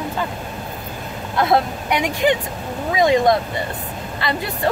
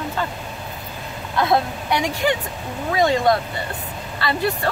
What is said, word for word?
Um, and the kids really love this. I'm just so